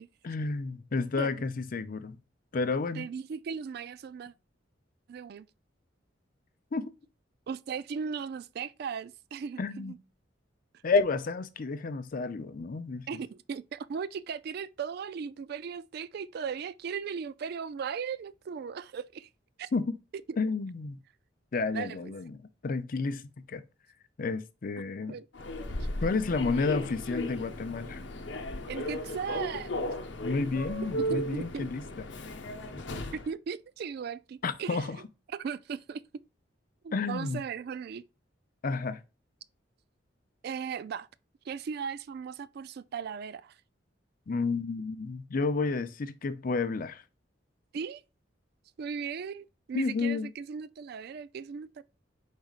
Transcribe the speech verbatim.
Estaba casi seguro. Pero bueno, Te dije que los mayas son más de... hue- Ustedes tienen los aztecas. eh, Wazowski, déjanos algo, ¿no? Dije, No, chica, tienen todo el imperio azteca y todavía quieren el imperio maya, no tu madre. ya, ya, Dale, ya, ya, pues. ya. Tranquilízate, Kat. Este, ¿cuál es la moneda oficial de Guatemala? El Quetzal. Muy bien, muy bien, qué lista. Chihuahua. Vamos a ver, Juanmi. Ajá. Eh, va. ¿Qué ciudad es famosa por su talavera? Mm, yo voy a decir que Puebla. ¿Sí? Muy bien. Ni siquiera sé Ujú. qué es una talavera, qué es una talavera.